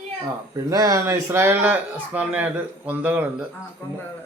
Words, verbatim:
ആ പിന്നെ ഇസ്രായേലിന്റെ സ്മരണയായിട്ട് കൊന്തകളുണ്ട്.